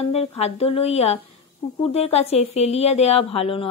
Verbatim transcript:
খাদ্য লইয়া কুকুরদের কাছে ফেলিয়া দেওয়া ভালো নয়।